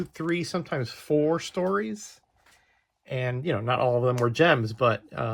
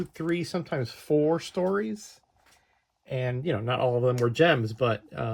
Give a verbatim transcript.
three, sometimes four stories. And, you know, not all of them were gems, but... Uh,